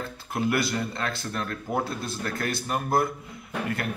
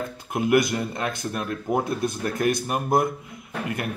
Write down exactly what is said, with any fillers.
collision accident reported. This is the case number. You can